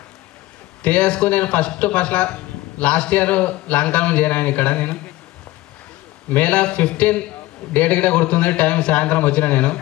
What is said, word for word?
తేజస్కు నేను first first last year long term చేయను ఆయన ఇక్కడ. నేను మేల ఫిఫ్టీన్ డేట్ గిట్ట గుర్తుంది, టైం సాయంత్రం వచ్చిన నేను